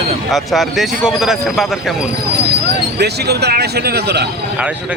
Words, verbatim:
আচ্ছা, আর দেশি কবুতর আজকের বাজার কেমন? দেশি কবুতর আড়াইশো টাকা জোড়া। আড়াইশো টাকা